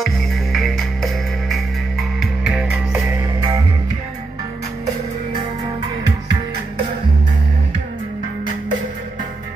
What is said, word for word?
(no speech)